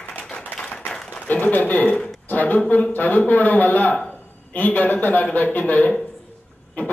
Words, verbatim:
ఎందుకంటే చదువుకు చదువుకోవడం వల్ల ఈ ఘనత నాకు దక్కిందే.